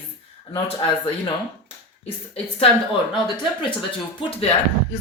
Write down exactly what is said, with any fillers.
not as, you know, it's, it's turned on. Now the temperature that you've put there is